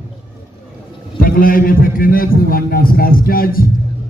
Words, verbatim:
ጠቅላይ ቤተ ክህነት ዋና ስራ አስኪያጅ